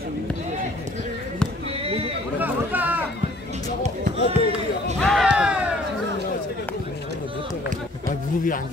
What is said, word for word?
아, 무릎이 안